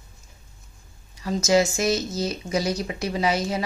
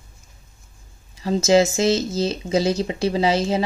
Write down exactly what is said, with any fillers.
हम जैसे ये गले की पट्टी बनाई है ना,